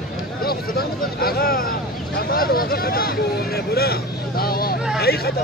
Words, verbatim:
صدام هغه هغه وظیفه ته نه ګورا دا وای